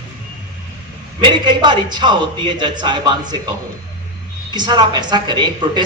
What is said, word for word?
मेरी कई बार इच्छा होती है जज साहिबान से कहूं कि सर आप ऐसा करें, एक प्रोटेस्ट